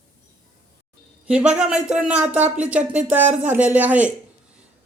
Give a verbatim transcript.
ही बघा मैत्रिणींनो, आता आपली चटणी तयार झालेली आहे.